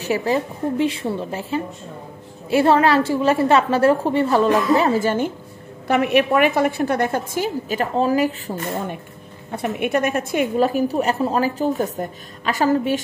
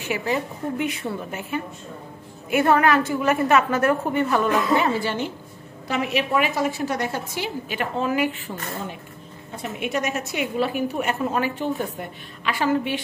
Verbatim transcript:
শেপের, খুবই সুন্দর। দেখেন এই ধরনের আংটিগুলো কিন্তু আপনাদেরও খুবই ভালো লাগবে আমি জানি। তো আমি এরপরে কালেকশনটা দেখাচ্ছি, এটা অনেক সুন্দর অনেক। আচ্ছা আমি এটা দেখাচ্ছি, এগুলো কিন্তু এখন অনেক চলতেছে। আর সামনে বিশ